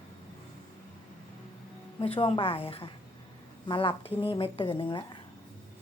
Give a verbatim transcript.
เมื่อช่วงบ่ายอะค่ะมาหลับที่นี่ไม่ตื่นหนึ่งแล้ว